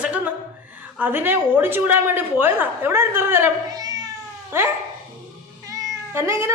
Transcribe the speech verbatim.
വിശക്കുന്നു, അതിനെ ഓടിച്ചു വിടാൻ വേണ്ടി പോയതാ. എവിടെ ഇത്ര നേരം? ഏ എന്നെ ഇങ്ങനെ